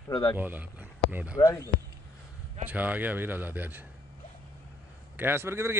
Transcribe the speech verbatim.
बहुत no doubt छा गया भाई रजा ते अज कैसपर किधर